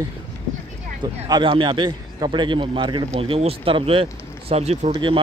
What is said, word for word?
तो अब हम यहाँ पे कपड़े की मार्केट में पहुँच गए। उस तरफ जो है सब्जी फ्रूट की